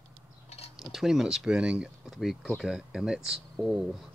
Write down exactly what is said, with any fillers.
twenty minutes burning with the cooker, and that's all